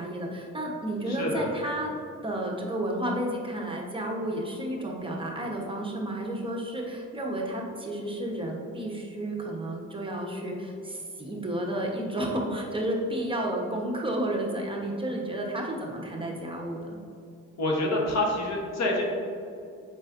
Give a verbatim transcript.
异的。那你觉得是的。在他的这个文化背景看来，家务也是一种表达爱的方式吗？还是说是认为它其实是人必须可能就要去习得的一种就是必要的功课或者怎样，你就是觉得他是怎么看待家务的？我觉得他其实在这